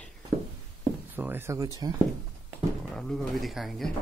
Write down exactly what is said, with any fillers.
तो ऐसा कुछ है और आलू का भी दिखाएंगे।